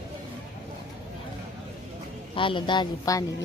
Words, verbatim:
आलं दाजी पाणी